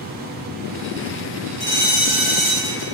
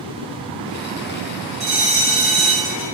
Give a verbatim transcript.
(no speech)